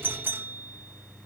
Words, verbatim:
(no speech)